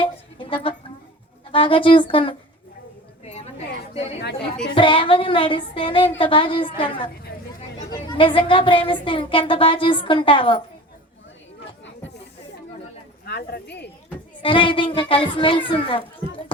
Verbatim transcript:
ఇంత బాగా చూసుకున్నా, ప్రేమగా నడిస్తేనే ఇంత బాగా చూసుకున్నా. నిజంగా ప్రేమిస్తే ఇంకెంత బాగా చూసుకుంటావో. సరే అయితే ఇంకా కలిసి మెలిసి ఉందాం.